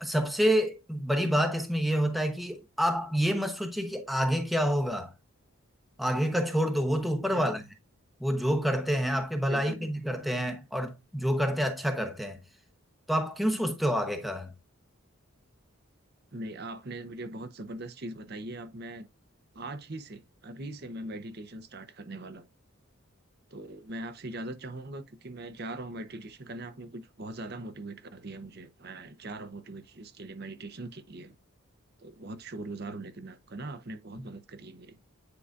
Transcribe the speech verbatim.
सबसे बड़ी बात इसमें ये होता है कि आप ये मत सोचिए कि आगे क्या होगा। आगे का छोड़ दो, वो तो ऊपर वाला है। वो जो करते हैं आपके भलाई बिल्कुल। के लिए करते हैं, और जो करते हैं अच्छा करते हैं। तो आप क्यों सोचते हो आगे का। नहीं, आपने मुझे बहुत ज़बरदस्त चीज़ बताई है। अब मैं आज ही से, अभी से मैं मेडिटेशन स्टार्ट करने वाला हूँ। तो मैं आपसे इजाज़त चाहूँगा, क्योंकि मैं जा रहा हूँ मेडिटेशन करने। आपने कुछ बहुत ज़्यादा मोटिवेट कर दिया मुझे। मैं जा रहा हूँ मोटिवेशन इसके लिए, मेडिटेशन के लिए। तो बहुत शुक्रगुज़ार हूँ लेकिन आपका ना, आपने बहुत मदद करी है मेरी।